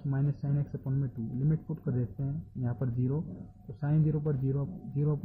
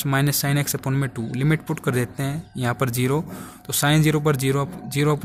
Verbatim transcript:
minus sine x upon में to, limit put कर देते हैं यहाँ पर जीरो, तो साइन जीरो पर जीरो जीरो